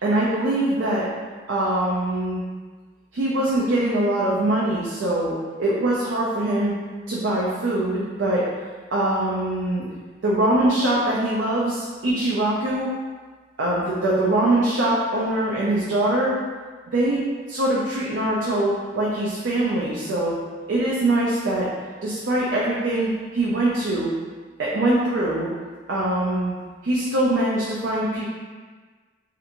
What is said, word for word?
And I believe that um, he wasn't getting a lot of money, so it was hard for him to buy food. But um, the ramen shop that he loves, Ichiraku, uh, the, the, the ramen shop owner and his daughter, they sort of treat Naruto like he's family. So it is nice that despite everything he went to, went through, um, he still managed to find people